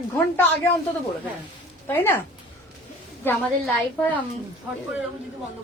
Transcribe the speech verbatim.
ঘন্টা আগে অন্তত বলে দেন, তাই না? যে আমাদের লাইভ হয়